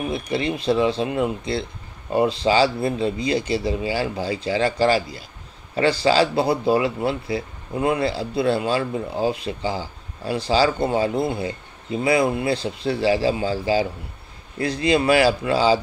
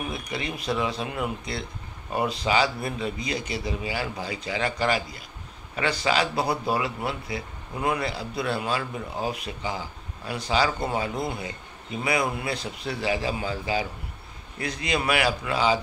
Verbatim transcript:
करीम सल्लल्लाहु अलैहि वसल्लम ने उनके और साद बिन रबिया के दरमियान भाईचारा करा दिया। हज़रत साद बहुत दौलतमंद थे। उन्होंने अब्दुर्रहमान बिन औफ से कहा, अंसार को मालूम है कि मैं उनमें सबसे ज़्यादा मालदार हूँ, इसलिए मैं अपना